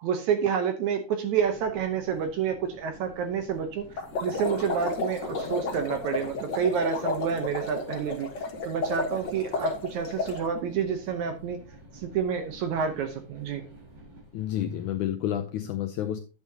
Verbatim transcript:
गुस्से की हालत में कुछ भी ऐसा कहने से बचूँ या कुछ ऐसा करने से बचूँ, जिससे मुझे बाद में अफ़सोस करना पड़े। मतलब कई बार ऐसा हुआ है मेरे साथ पहले भी। तो मैं चाहता हूँ कि आप कुछ ऐसे सुझाव दीजिए जिससे मैं अपनी स्थिति में सुधार कर सकूँ। जी। जी, जी, मैं बिल्कुल आपकी समस्या को स